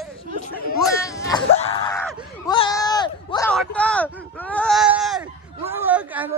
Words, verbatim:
Wah, wah, wah,